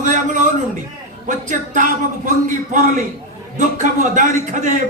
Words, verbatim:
హృదయములో నుండి వచ్చే తాపము పొంగి పొరలి దుఃఖము దాని కదే